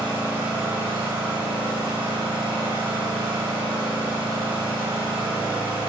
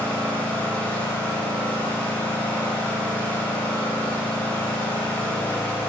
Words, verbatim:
(no speech)